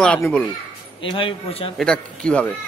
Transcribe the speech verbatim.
আপনি বলুন। এইভাবে পচান। এটা কিভাবে?